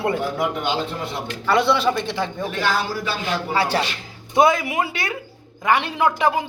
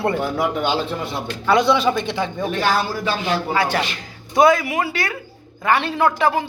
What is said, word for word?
বলে আলোচনা সাপেক্ষে আলোচনা সাপেক্ষে থাকবে। ওকে, আচ্ছা, তো এই মন্ডির রানিং নটটা বন্ধু